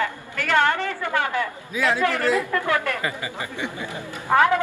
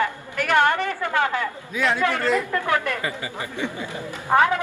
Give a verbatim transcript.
மிக ஆவேசமாக நீ அனுப்பிவிடு